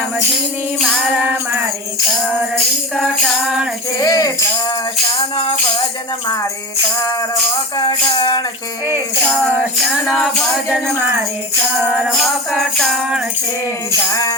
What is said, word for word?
રામજીની મારા મારી કરવી કઠણ છે, કૃષ્ણ ભજન મારે કરવો કઠણ છે, કૃષ્ણ ભજન મારે કરવો કઠણ છે.